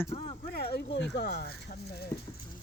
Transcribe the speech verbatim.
아 그래. 아이고 이거 참네.